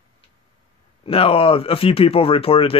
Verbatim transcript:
Now, uh, a few people reported